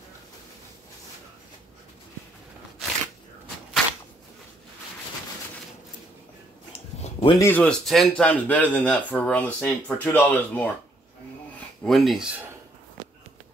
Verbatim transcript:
Wendy's was ten times better than that for around the same, for two dollars more. Wendy's.